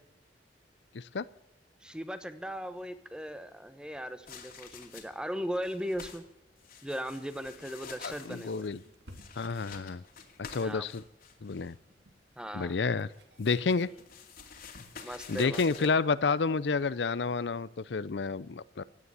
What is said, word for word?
किसका? शिवा चड्ढा वो एक है यार उसमें, देखो तुम पे अरुण गोयल भी है उसमें, जो राम जी बने थे, वो दशरथ बने। गोयल, हाँ हाँ हाँ, अच्छा वो दशरथ बने। हाँ बढ़िया यार, देखेंगे मस्त देखेंगे। फिलहाल बता दो मुझे, अगर जाना वाना हो तो फिर मैं अपना